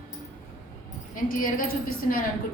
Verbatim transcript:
నేను క్లియర్గా చూపిస్తున్నాను అనుకుంటున్నాను.